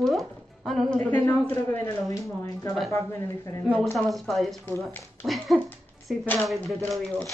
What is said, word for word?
¿Escudo? Ah, no, no es, es que no creo que viene lo mismo, en cada vale. pack viene diferente. Me gusta más espada y escudo. Sinceramente te lo digo.